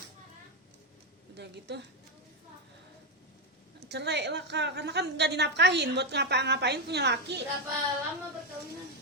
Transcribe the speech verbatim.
Udah gitu. Cerai lah, karena kan nggak dinafkahin, buat ngapa-ngapain punya laki. Berapa lama perkawinan?